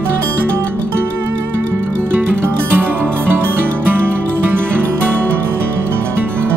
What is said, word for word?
(no speech)